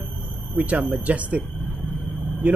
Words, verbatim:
which are majestic. You